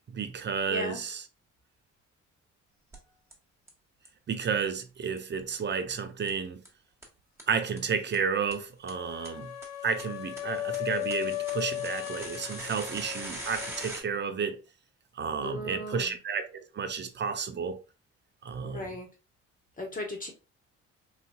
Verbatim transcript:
because because if it's like something I can take care of, um, I can be. I, I think I'd be able to push it back. Like if some health issue, I can take care of it, um, and push Mm, it back as much as possible. Um, right. Like try to change.